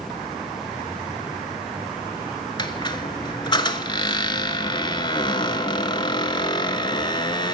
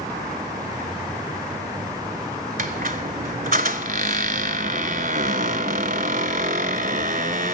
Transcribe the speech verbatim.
(no speech)